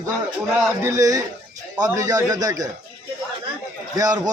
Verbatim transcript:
ওরা দিলেই পাবলিক দেখে দেওয়ার